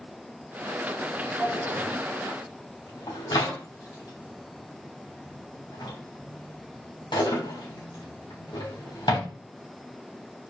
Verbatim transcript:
(no speech)